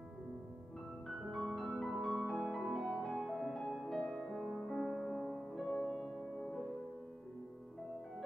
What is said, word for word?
(no speech)